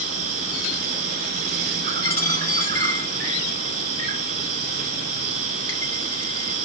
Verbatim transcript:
(no speech)